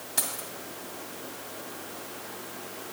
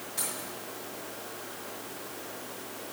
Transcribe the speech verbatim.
(no speech)